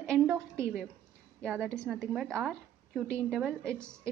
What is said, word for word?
end of T wave. Yeah, that is nothing but our Qt interval. It's